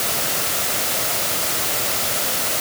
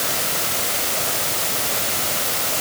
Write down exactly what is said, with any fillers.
(no speech)